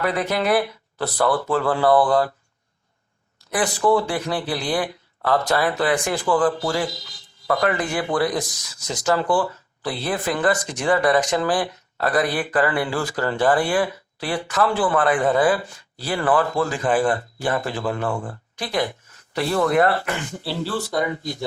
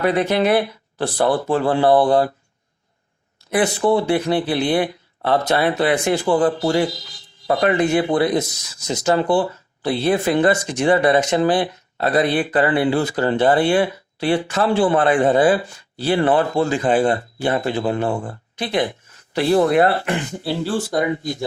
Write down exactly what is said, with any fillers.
पे देखेंगे तो साउथ पोल बन रहा होगा। इसको देखने के लिए आप चाहें तो ऐसे इसको अगर पूरे पकड़ लीजिए पूरे इस सिस्टम को, तो ये फिंगर्स की जिधर डायरेक्शन में अगर ये करंट इंड्यूस करंट जा रही है तो ये थंब जो हमारा इधर है ये नॉर्थ पोल दिखाएगा, यहाँ पे जो बनना होगा। ठीक है, तो ये हो गया इंड्यूस करंट की